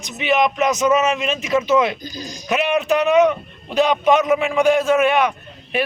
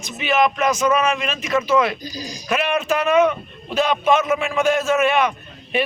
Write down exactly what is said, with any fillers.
मी आपल्या सर्वांना विनंती करतोय, खऱ्या अर्थानं उद्या पार्लमेंटमध्ये जर या हे